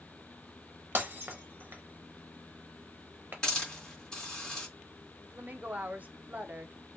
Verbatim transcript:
Flamingo hours flutter.